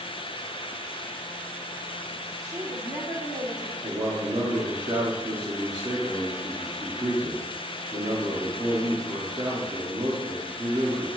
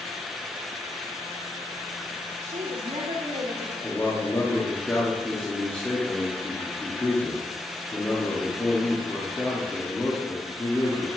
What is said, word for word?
While the number of establishments in each state is decreasing, the number of employees per establishment in most states,